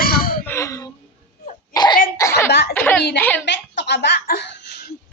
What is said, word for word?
Invento ka ba? Sabihin na, invento ka ba?